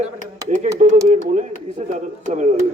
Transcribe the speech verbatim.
एक एक दो दो मिनट बोले, इससे ज्यादा समय